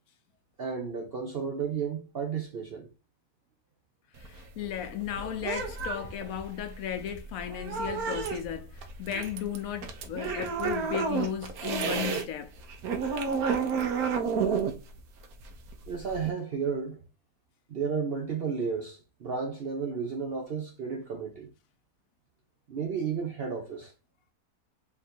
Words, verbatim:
and conservatorium participation. Le- now let's talk about the credit financial procedure. Bank do not uh, approve big loans in one step. Yes, I have heard there are multiple layers branch level, regional office, credit committee, maybe even head office.